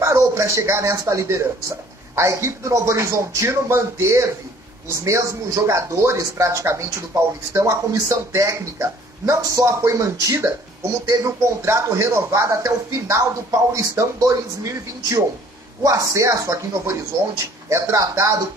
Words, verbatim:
parou para chegar nesta liderança. A equipe do Novo Horizontino manteve os mesmos jogadores praticamente do Paulistão. A comissão técnica não só foi mantida, como teve o contrato renovado até o final do Paulistão dois mil e vinte e um. O acesso aqui em Novo Horizonte é tratado